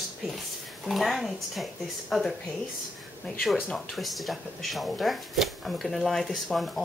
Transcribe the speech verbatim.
piece. We now need to take this other piece, make sure it's not twisted up at the shoulder, and we're going to lie this one on